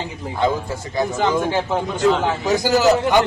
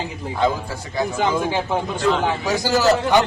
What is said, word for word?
सांगितलंय. अहो तसं काय पर्सनल